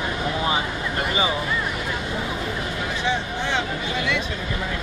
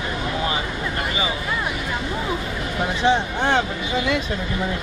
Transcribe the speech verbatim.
Vamos a darlo. Para allá. Ah, pero yo en eso, lo que manejo.